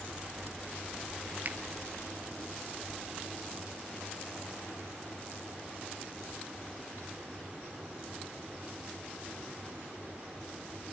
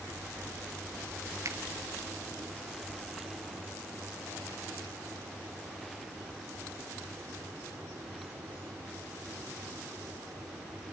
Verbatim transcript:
(no speech)